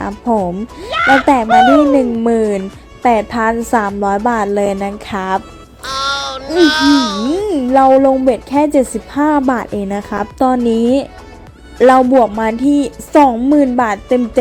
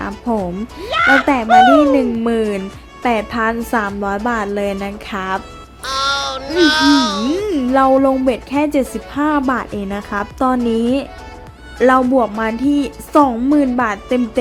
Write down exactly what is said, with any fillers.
ครับผมเราแตกมาที่ หนึ่งหมื่นแปดพันสามร้อย บาทเลยนะครับ oh, no. เราลงเบ็ดแค่เจ็ดสิบห้าบาทเองนะครับตอนนี้เราบวกมาที่ สองหมื่น บาทเต็ม